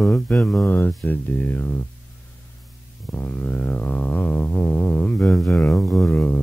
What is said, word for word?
bema sedi ome ahum ben saranguru